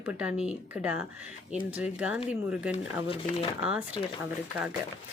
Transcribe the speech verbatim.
பட்டானி கடா என்று காந்தி முருகன் அவருடைய ஆசிரியர் அவருக்காக